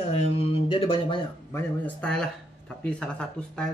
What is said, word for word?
Um, dia ada banyak-banyak banyak-banyak style lah. Tapi salah satu style